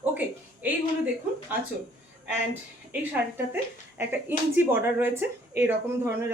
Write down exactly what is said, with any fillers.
ওকে, এই হলো দেখুন আঁচল। অ্যান্ড এই শাড়িটাতে একটা ইঞ্চি বর্ডার রয়েছে, এইরকম ধরনের